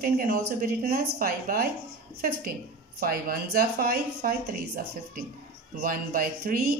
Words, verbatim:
fifteen can also be written as five by fifteen. five ones are five, five threes are fifteen. one by three